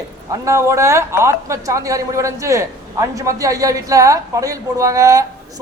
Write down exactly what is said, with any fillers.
அண்ணாவோட ஆத்ம சாந்திகாரி முடிவடைஞ்சு அஞ்சு மத்திய ஐயா வீட்டில் படையல் போடுவாங்க.